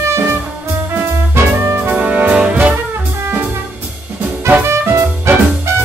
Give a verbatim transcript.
(no speech)